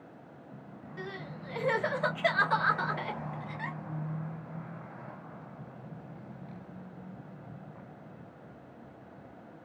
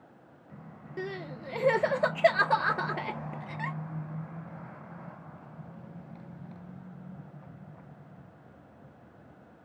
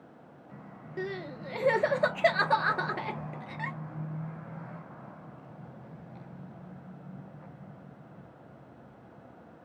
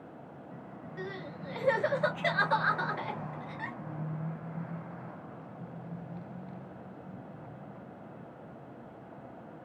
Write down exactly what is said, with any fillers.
God.